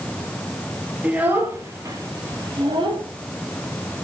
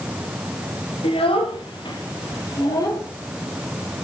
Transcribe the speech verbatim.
Hello? Hello?